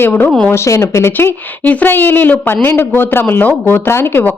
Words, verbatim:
దేవుడు మోషేను పిలిచి, ఇశ్రాయేలీలు పన్నెండు గోత్రముల్లో గోత్రానికి